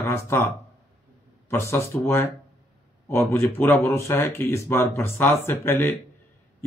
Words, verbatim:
रास्ता प्रशस्त हुआ है और मुझे पूरा भरोसा है कि इस बार बरसात से पहले